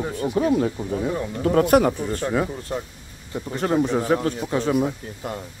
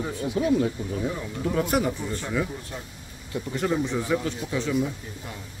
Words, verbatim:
Ogromne, kurde, nie? Dobra cena przecież, nie? Tak, pokażemy może z zewnątrz, pokażemy.